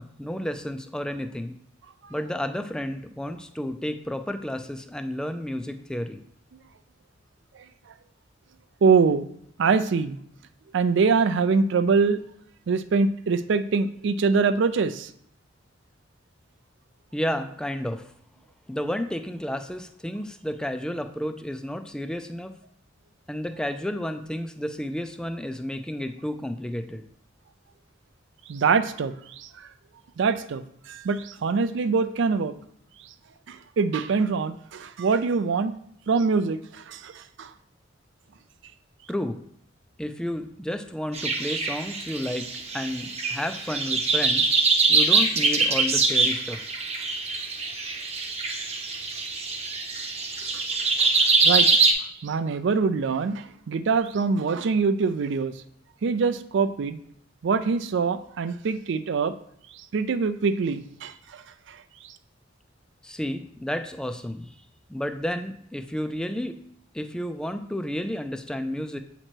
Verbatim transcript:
no lessons or anything. But the other friend wants to take proper classes and learn music theory. Oh, I see. And they are having trouble respect, respecting each other approaches. Yeah, kind of. The one taking classes thinks the casual approach is not serious enough, and the casual one thinks the serious one is making it too complicated. That's tough. That's tough. But honestly, both can work. It depends on what you want from music. True, if you just want to play songs you like and have fun with friends, you don't need all the theory stuff. Right. My neighbor would learn guitar from watching YouTube videos. He just copied what he saw and picked it up pretty quickly. See, that's awesome. But then if you really if you want to really understand music,